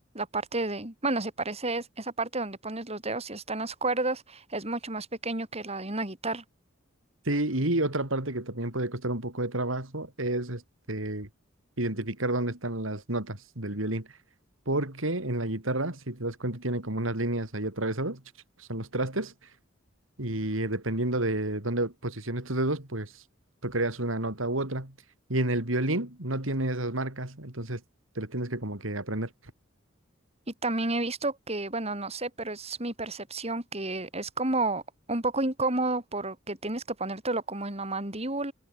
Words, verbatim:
La parte de, bueno, se parece es esa parte donde pones los dedos y están las cuerdas, es mucho más pequeño que la de una guitarra. Sí, y otra parte que también puede costar un poco de trabajo es este, identificar dónde están las notas del violín. Porque en la guitarra, si te das cuenta, tiene como unas líneas ahí atravesadas, son los trastes, y dependiendo de dónde posiciones tus dedos, pues tocarías una nota u otra. Y en el violín no tiene esas marcas, entonces te lo tienes que como que aprender. Y también he visto que, bueno, no sé, pero es mi percepción que es como un poco incómodo porque tienes que ponértelo como en la mandíbula